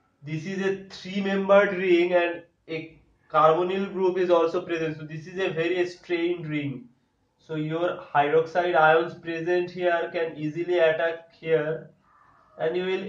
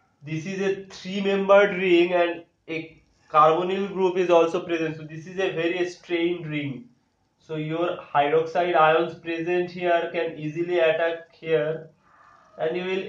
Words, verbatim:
This is a three-membered ring and a carbonyl group is also present. So this is a very strained ring. So your hydroxide ions present here can easily attack here and you will